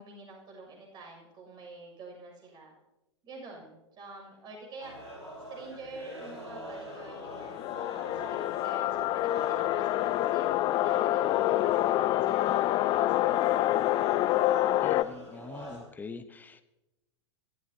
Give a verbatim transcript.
humingi ng tulong anytime kung may gawin man sila, gano'n. Um, or di kaya stranger yung mga bodyguard, ganyan. Security guards, puwede mo silang kausapin kasi nilalagay mo din naman sila sa mga problema. Ah, okey.